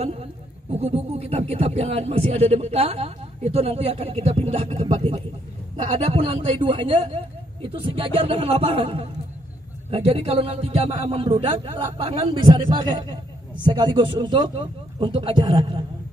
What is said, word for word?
buku-buku kitab-kitab yang masih ada di Mekah itu nanti akan kita pindah ke tempat ini. Nah, adapun lantai duanya itu sejajar dengan lapangan. Nah, jadi kalau nanti jamaah membludak, lapangan bisa dipakai sekaligus untuk untuk acara.